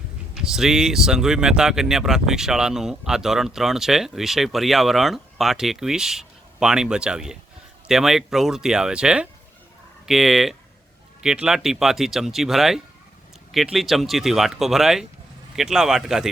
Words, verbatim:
શ્રી સંઘવી મહેતા કન્યા પ્રાથમિક શાળાનું આ ધોરણ ત્રણ છે. વિષય પર્યાવરણ, પાઠ એકવીસ પાણી બચાવીએ. તેમાં એક પ્રવૃત્તિ આવે છે કે કેટલા ટીપાથી ચમચી ભરાય, કેટલી ચમચીથી વાટકો ભરાય, કેટલા વાટકાથી